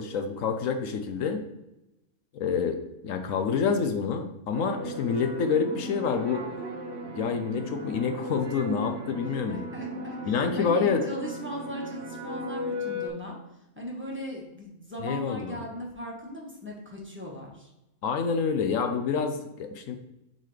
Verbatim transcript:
Bu kalkacak bir şekilde. Ee, yani kaldıracağız biz bunu. Ama işte millette garip bir şey var. Bu ya millet çok inek oldu, ne yaptı bilmiyorum. İnan ki var ya. Çalışmazlar çalışmazlar bütün dönem. Hani böyle zamanlar geldiğinde farkında mısın? Hep kaçıyorlar. Aynen öyle. Ya bu biraz şimdi